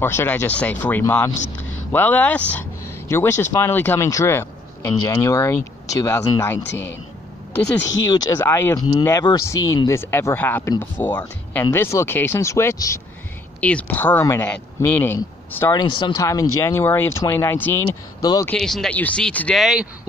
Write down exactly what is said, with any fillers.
Or should I just say free moms? Well, guys, your wish is finally coming true in January two thousand nineteen. This is huge, as I have never seen this ever happen before. And this location switch is permanent, meaning starting sometime in January of twenty nineteen, the location that you see today